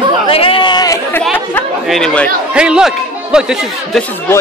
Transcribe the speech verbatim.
Like, hey! Anyway, hey, look, look. This is this is what.